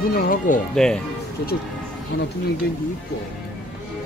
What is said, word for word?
분양하고 네. 저쪽 하나 분양된 게 있고